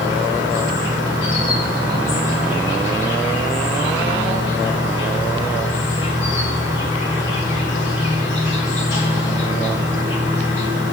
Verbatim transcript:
(no speech)